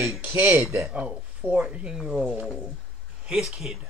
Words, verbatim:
A kid. Oh, fourteen year old. His kid.